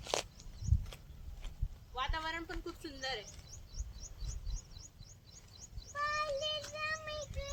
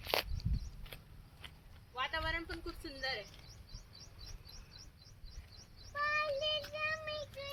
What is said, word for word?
वातावरण पण खूप सुंदर आहे.